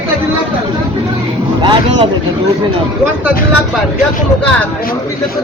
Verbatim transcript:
দিন লাগবে।